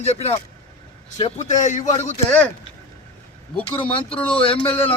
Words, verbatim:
చెప్పిన చెప్తే ఇవి అడిగితే ముగ్గురు మంత్రులు ఎమ్మెల్యేలు